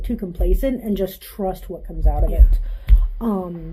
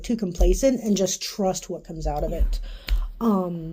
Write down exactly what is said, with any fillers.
too complacent and just trust what comes out of yeah. it. Um,